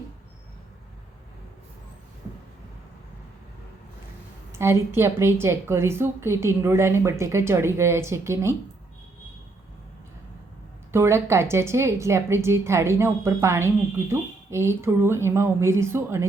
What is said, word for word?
આ રીતથી આપણે ચેક કરીશું કે ટીંડોળા અને બટેકા ચડી ગયા છે કે નહીં. થોડાક કાચા છે એટલે આપણે જે થાળીના ઉપર પાણી મૂક્યું હતું એ થોડું એમાં ઉમેરીશું અને